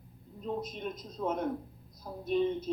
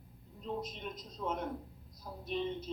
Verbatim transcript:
김종욱 씨를 출소하는 상제일